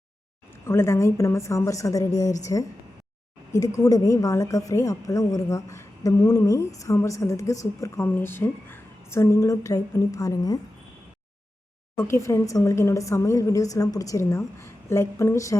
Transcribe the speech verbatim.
அவ்வளோதாங்க. இப்போ நம்ம சாம்பார் சாதம் ரெடி ஆயிடுச்சு. இது கூடவே வாழைக்காய் ஃப்ரை, அப்பளம், ஊறுகாய், இந்த மூணுமே சாம்பார் சாதத்துக்கு சூப்பர் காம்பினேஷன். ஸோ நீங்களும் ட்ரை பண்ணி பாருங்கள். ஓகே ஃப்ரெண்ட்ஸ், உங்களுக்கு என்னோடய சமையல் வீடியோஸ்லாம் பிடிச்சிருந்தா லைக் பண்ணுங்கள், ஷேர்